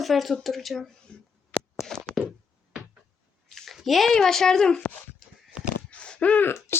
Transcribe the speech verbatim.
Bu sefer tutturacağım. Yey, başardım. Hmm,